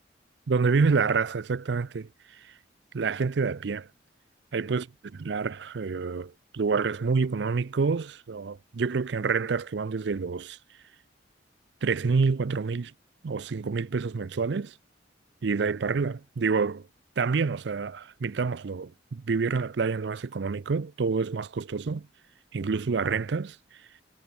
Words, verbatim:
Donde vive la raza, exactamente. La gente de a pie. Ahí puedes encontrar eh, lugares muy económicos. O yo creo que en rentas que van desde los tres mil, cuatro mil o cinco mil pesos mensuales y de ahí para arriba. Digo, también, o sea, admitámoslo, vivir en la playa no es económico, todo es más costoso, incluso las rentas.